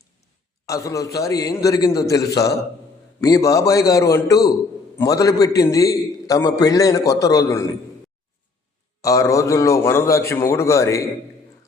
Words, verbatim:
అసలు ఒకసారి ఏం జరిగిందో తెలుసా? మీ బాబాయ్ గారు అంటూ మొదలుపెట్టింది తమ పెళ్ళైన కొత్త రోజుల్ని. ఆ రోజుల్లో వనజాక్షి మొగుడు గారి